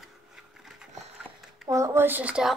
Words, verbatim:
Well, it was just out.